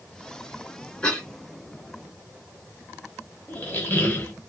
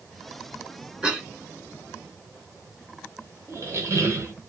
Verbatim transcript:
(no speech)